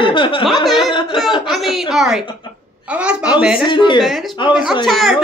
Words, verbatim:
My bad. Well, I mean, all right. Oh, that's my bad. That's my bad. That's my bad. I'm like, tired.